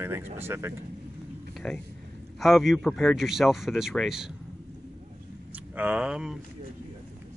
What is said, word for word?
Anything specific? Okay. How have you prepared yourself for this race? Um,